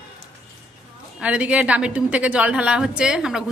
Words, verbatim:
আর এদিকে ডামের টুম থেকে জল ঢালা হচ্ছে। আমরা